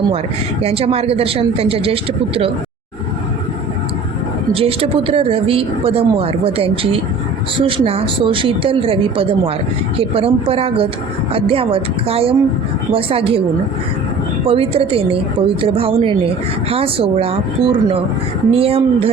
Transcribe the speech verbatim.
सोमवार यांच्या मार्गदर्शन त्यांच्या ज्येष्ठ पुत्र ज्येष्ठ पुत्र रवी पदमवार व त्यांची सुष्णा सोशीतल रवी पदमवार हे परंपरागत अद्यावत कायम वसा घेऊन पवित्रतेने पवित्र भावनेने हा सोहळा पूर्ण नियम